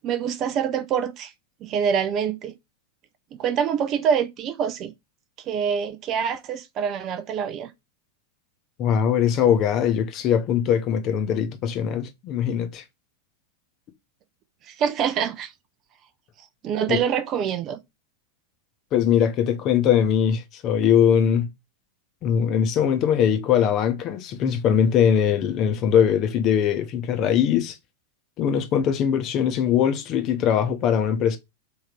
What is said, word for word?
Me gusta hacer deporte, generalmente. Y cuéntame un poquito de ti, José. ¿Qué, qué haces para ganarte la vida? Wow, eres abogada y yo que estoy a punto de cometer un delito pasional, imagínate. No te lo Mi- recomiendo. Pues mira, ¿qué te cuento de mí? Soy un, un- en este momento me dedico a la banca, estoy principalmente en el, en el fondo de, de, fi- de finca raíz, tengo unas cuantas inversiones en Wall Street y trabajo para una empresa